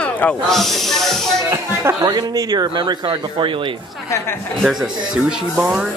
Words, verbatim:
Oh. We're gonna need your memory card before you leave. There's a sushi bar.